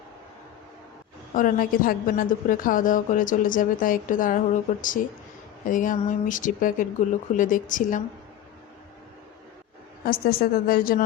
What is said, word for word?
ওরা নাকি থাকবে না, দুপুরে খাওয়া দাওয়া করে চলে যাবে, তাই একটু তাড়াহুড়ো করছি। এদিকে আমি মিষ্টি প্যাকেটগুলো খুলে দেখছিলাম। আস্তে আস্তে তাদের জন্য